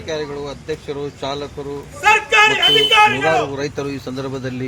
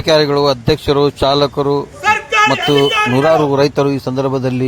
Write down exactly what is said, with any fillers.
ಅಧಿಕಾರಿಗಳು, ಅಧ್ಯಕ್ಷರು, ಚಾಲಕರು ಮತ್ತು ನೂರಾರು ರೈತರು ಈ ಸಂದರ್ಭದಲ್ಲಿ